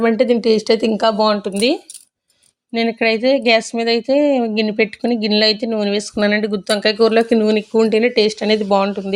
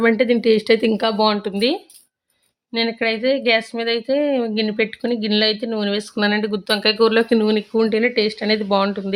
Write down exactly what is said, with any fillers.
అంటే దీని టేస్ట్ అయితే ఇంకా బాగుంటుంది. నేను ఇక్కడైతే గ్యాస్ మీద అయితే గిన్నె పెట్టుకుని గిన్నెలో అయితే నూనె వేసుకున్నానండి. గుత్తి వంకాయ కూరలోకి నూనె ఎక్కువ ఉంటేనే టేస్ట్ అనేది బాగుంటుంది.